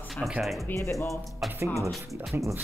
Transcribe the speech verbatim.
Okay. Being a bit more. I think you have. I think you have